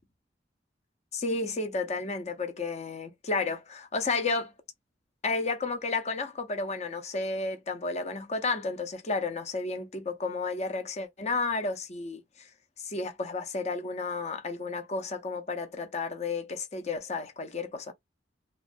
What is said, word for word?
Sí, sí, totalmente, porque claro, o sea, yo a ella como que la conozco, pero bueno, no sé, tampoco la conozco tanto, entonces claro, no sé bien tipo cómo vaya a reaccionar o si, si después va a hacer alguna, alguna cosa como para tratar de, qué sé yo, sabes, cualquier cosa.